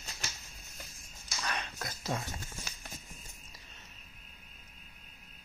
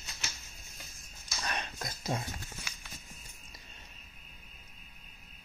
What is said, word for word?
Acá está.